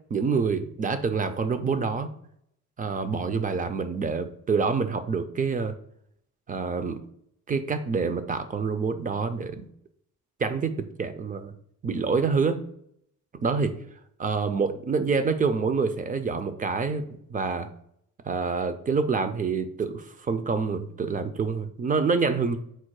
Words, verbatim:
những người đã từng làm con robot đó uh, bỏ vô bài làm mình, để từ đó mình học được cái uh, cái cách để mà tạo con robot đó để tránh cái tình trạng mà bị lỗi các thứ đó. Thì uh, mỗi nói chung mỗi người sẽ dọn một cái, và uh, cái lúc làm thì tự phân công tự làm chung, nó nó nhanh hơn.